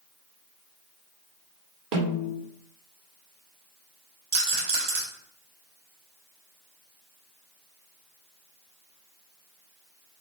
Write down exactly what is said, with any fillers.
(no speech)